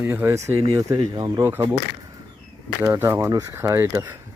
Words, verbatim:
হয়েছে এই নিয়তে যে আমরাও খাবো, যাটা মানুষ খায় এটা